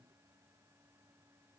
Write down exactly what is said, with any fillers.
(no speech)